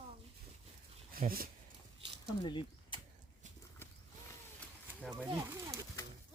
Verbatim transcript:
ทำเลยลิบอย่าไปดิ